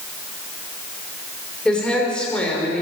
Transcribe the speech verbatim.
His head swam and he